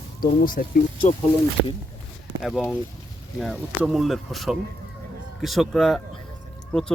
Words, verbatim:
তরমুজ একটি উচ্চ ফলনশীল এবং উচ্চ মূল্যের ফসল। কৃষকরা প্রচুর